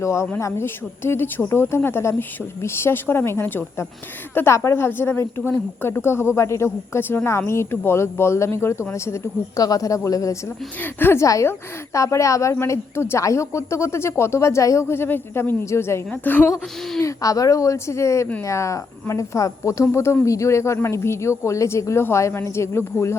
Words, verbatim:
মানে আমি যদি সত্যি যদি ছোটো হতাম না তাহলে আমি বিশ্বাস করে আমি এখানে চড়তাম। তো তারপরে ভাবছিলাম একটুখানি হুক্কা টুক্কা খাবো, বাট এটা হুক্কা ছিল না, আমি একটু বল বলদামি করে তোমাদের সাথে একটু হুক্কা কথাটা বলে ফেলেছিলাম। তো যাই হোক তারপরে আবার মানে তো যাই হোক করতে করতে যে কতবার যাই হোক হয়ে যাবে এটা আমি নিজেও জানি না। তো আবারও বলছি যে মানে প্রথম প্রথম ভিডিও রেকর্ড মানে ভিডিও করলে যেগুলো হয় মানে যেগুলো ভুল হয়